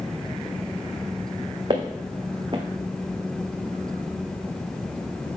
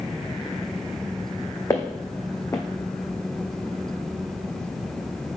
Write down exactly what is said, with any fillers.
(no speech)